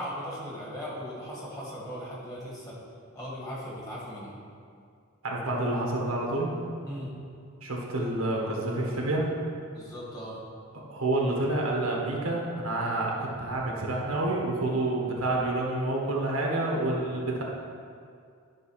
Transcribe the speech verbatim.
بتاخد العلاج واللي حصل حصل ده لحد دلوقتي لسه اه بالعافيه وبيتعافى منه. عارف بعد اللي حصل ده على طول امم شفت القذافي في ليبيا؟ بالظبط اه هو اللي طلع قال لأمريكا أنا كنت هعمل سلاح نووي وخدوا بتاع اليورانيوم وكل حاجة والبتاع